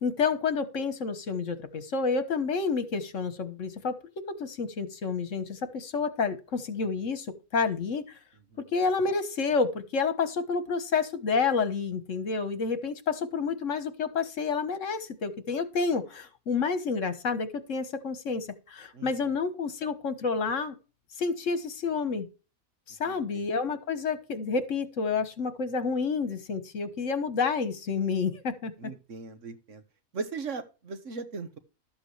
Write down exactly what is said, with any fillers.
Então, quando eu penso no ciúme de outra pessoa, eu também me questiono sobre isso, eu falo: "Por que que eu estou sentindo ciúme, gente? Essa pessoa tá conseguiu isso, tá ali, Uhum. porque ela mereceu, porque ela passou pelo processo dela ali, entendeu? E de repente passou por muito mais do que eu passei, ela merece ter o que tem, eu tenho". O mais engraçado é que eu tenho essa consciência, mas eu Uhum. não consigo controlar sentir esse ciúme, sabe? Entendi. É uma coisa que repito, eu acho uma coisa ruim de sentir, eu queria mudar isso em mim. Entendo, entendo. Você já você já tentou